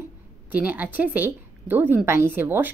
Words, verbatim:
जिन्हें अच्छे से दो दिन पानी से वॉश